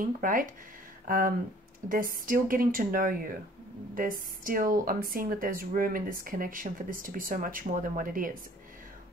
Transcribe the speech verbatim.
right? Um, they're still getting to know you. There's still, I'm seeing that there's room in this connection for this to be so much more than what it is.